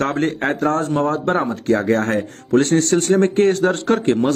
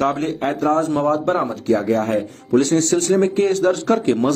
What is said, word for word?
काबिले एतराज मवाद बरामद किया गया है। पुलिस ने इस सिलसिले में केस दर्ज करके